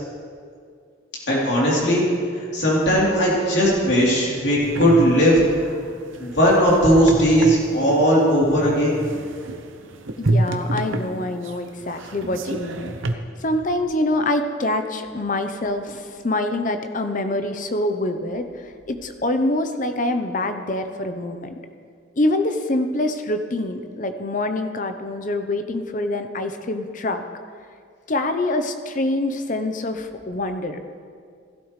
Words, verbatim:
And honestly, sometimes I just wish we could live one of those days all over again. Yeah, I know, I know exactly what you mean. Sometimes, you know, I catch myself smiling at a memory so vivid, it's almost like I am back there for a moment. Even the simplest routine, like morning cartoons or waiting for an ice cream truck, carry a strange sense of wonder.